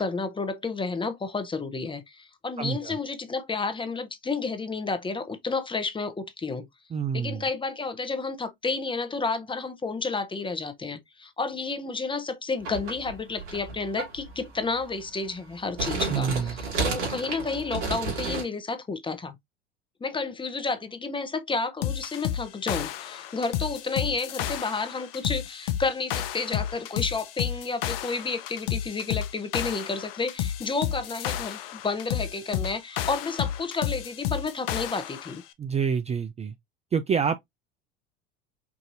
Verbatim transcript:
करना, प्रोडक्टिव रहना बहुत ज़रूरी है। और नींद से समझा। मुझे जितना प्यार है, मतलब जितनी गहरी नींद आती है ना, उतना फ्रेश मैं उठती हूँ। लेकिन हुँ। कई बार क्या होता है, जब हम थकते ही नहीं है ना, तो रात भर हम फ़ोन चलाते ही रह जाते हैं। और ये मुझे ना सबसे गंदी हैबिट लगती है अपने अंदर, कि कितना वेस्टेज है हर चीज़ का। हुँ। तो कहीं न कहीं लॉकडाउन पे ये मेरे साथ होता था। मैं कन्फ्यूज़ हो जाती थी कि मैं ऐसा क्या करूँ जिससे मैं थक जाऊँ? घर तो उतना ही है, घर से बाहर हम कुछ कर नहीं सकते जाकर, कोई शॉपिंग या फिर कोई भी एक्टिविटी, फिज़िकल एक्टिविटी नहीं कर सकते। जो करना है घर बंद रह के करना है, और मैं सब कुछ कर लेती थी, पर मैं थक नहीं पाती थी। जी, जी, जी। क्योंकि आप